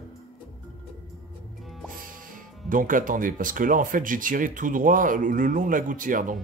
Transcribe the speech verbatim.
Donc attendez, parce que là en fait j'ai tiré tout droit le long de la gouttière. Donc